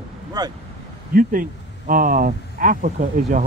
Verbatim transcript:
Right. You think uh, Africa is your